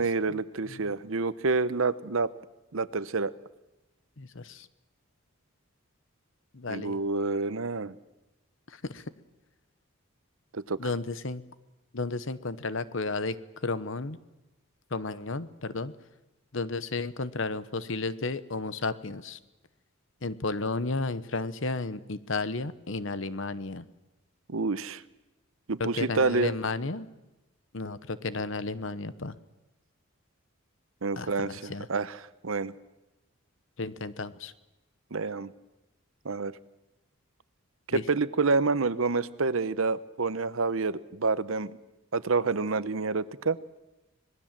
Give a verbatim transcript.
Medir electricidad. Yo digo que es la, la, la tercera. Esas. Dale. Buena. Te toca. ¿Dónde se, en- dónde se encuentra la cueva de Cromón, Cromañón, perdón, donde se encontraron fósiles de Homo sapiens? En Polonia, en Francia, en Italia, en Alemania. Uy, yo Creo que puse era en Italia, Alemania. No, creo que era en Alemania, pa. en Ah, Francia. Francia. Ah, bueno, Lo intentamos. veamos. A ver. ¿Qué Listo. película de Manuel Gómez Pereira pone a Javier Bardem a trabajar en una línea erótica?